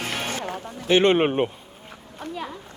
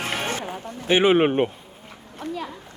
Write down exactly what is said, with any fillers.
일로 일로 일로. 언니야.